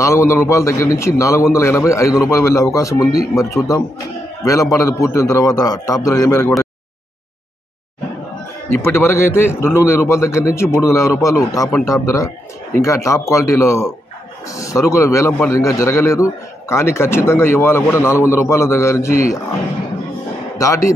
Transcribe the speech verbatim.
నాలుగు వందల రూపాయల దగ్గర నుంచి నాలుగు వందల ఎనభై ఐదు రూపాయలు వెళ్ళే అవకాశం ఉంది. మరి చూద్దాం వేలం పాటలు పూర్తయిన తర్వాత టాప్ ధర ఏ మేరకు. ఇప్పటి వరకు అయితే రెండు వందల రూపాయల దగ్గర నుంచి మూడు వందల యాభై రూపాయలు టాప్ అండ్ టాప్ ధర. ఇంకా టాప్ క్వాలిటీలో సరుకుల వేలం పాటలు ఇంకా జరగలేదు, కానీ ఖచ్చితంగా ఇవాళ కూడా నాలుగు వందల రూపాయల దగ్గర నుంచి దాటి